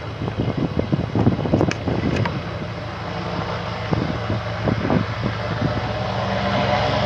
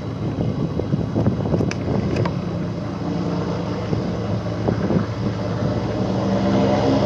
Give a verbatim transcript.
(no speech)